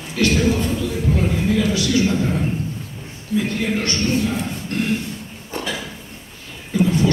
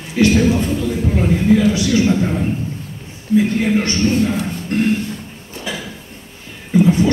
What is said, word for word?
Esta é unha foto de Polonia. Mira, así os mataban. Metíanos nunha...